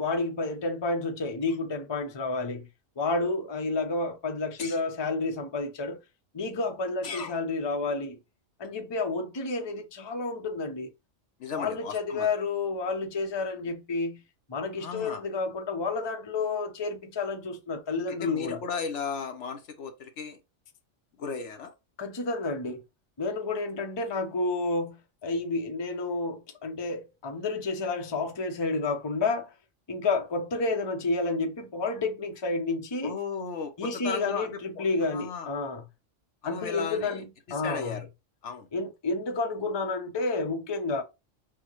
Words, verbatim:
వాడికి ప ten points వచ్చాయి. నీకు టెన్ పాయింట్స్ రావాలి. వాడు ఆహ్, ఇలాగ పది లక్షల సాలరీ సంపాదిచ్చాడు. నీకు ఆ పది లక్షల సాలరీ రావాలి అని జెప్పి ఆ ఒత్తిడి అనేది చాలా ఉంటుందండి. నిజమండి. వాళ్ళు వాస్తవం అది. చదివారు, వాళ్ళు చేశారని జెప్పి ఆ! మనకిష్టమైనది గాకుండా వాళ్ళ దాంట్లో చేర్పించాలని చూస్తున్నారు అయితే తల్లిదండ్రులు మీరు గూడా. కూడా ఇలా మానసిక ఒత్తిడికి గురయ్యారా? ఖచ్చితంగా అండి. నేను గూడా ఏంటంటే నాకు ఆహ్, ఇవి నేను అంటే అందరూ చేసేలాగా సాఫ్ట్‌వేర్ సైడ్ గాకుండా ఇంకా కొత్తగా ఏదైనా చేయాలని జెప్పి పాలిటెక్నిక్ సైడ్ నుంచి ఓహ్! కొత్త ఈసీఈ తరంగా గాని, అంటే ప ట్రిపుల్ ఈ ఆ! గాని ఆ! అంటే చదవాలని ఎందుకన్ ఆ! డిసైడ్ అయ్యారు. అవును. ఎన్ ఎందుకనుకున్నానంటే ముఖ్యంగా